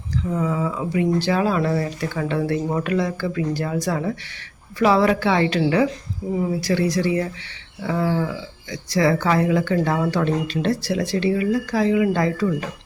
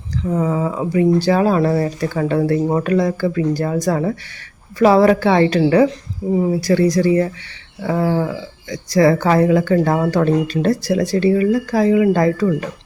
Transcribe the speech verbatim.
ബ്രിഞ്ചാളാണ് നേരത്തെ കണ്ടത്. ഇങ്ങോട്ടുള്ളതൊക്കെ ബ്രിഞ്ചാൾസാണ്. ഫ്ലവറൊക്കെ ആയിട്ടുണ്ട്. ചെറിയ ചെറിയ കായകളൊക്കെ ഉണ്ടാവാൻ തുടങ്ങിയിട്ടുണ്ട്. ചില ചെടികളിൽ കായകൾ ഉണ്ടായിട്ടുമുണ്ട്.